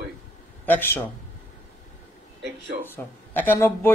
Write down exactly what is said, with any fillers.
একশো একশো একানব্বই